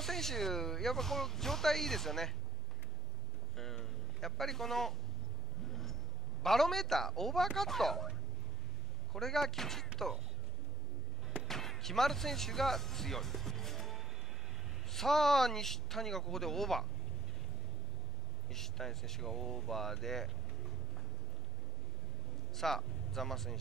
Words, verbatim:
選手やっぱこの状態いいですよね。うん、やっぱりこのバロメーターオーバーカット、これがきちっと決まる選手が強い。さあ西谷がここでオーバー、西谷選手がオーバーで、さあザマ選